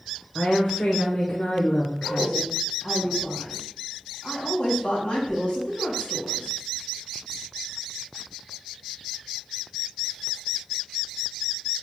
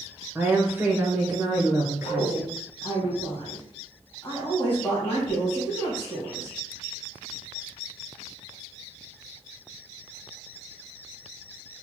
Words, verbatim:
I am afraid I make an idol of the Kaiser, I replied. I always bought my pills at the drugstores.